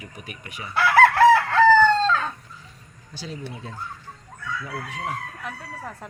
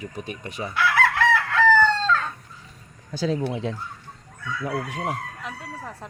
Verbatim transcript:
puti pa siya. Nasaan yung bunga dyan? Naubos mo na. Andun na sasan.